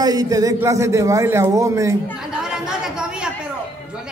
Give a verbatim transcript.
Y te dé clases de baile a vos, men.